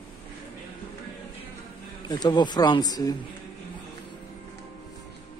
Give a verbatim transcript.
Это во Франции.